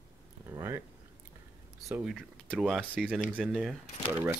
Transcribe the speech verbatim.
All right. So we threw our seasonings in there. Throw the rest